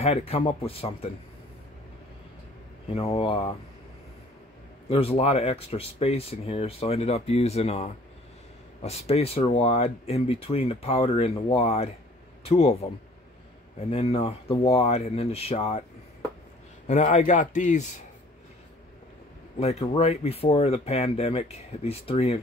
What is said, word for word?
I had to come up with something. You know, uh, there's a lot of extra space in here, so I ended up using a, a spacer wad in between the powder and the wad, two of them, and then uh, the wad and then the shot. And I got these like right before the pandemic, these three